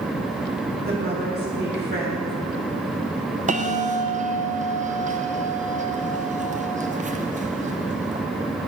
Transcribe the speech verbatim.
The brother's big friend.